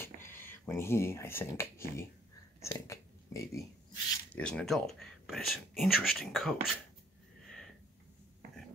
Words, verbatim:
when he, I think, he, I think, maybe, is an adult. But it's an interesting coat.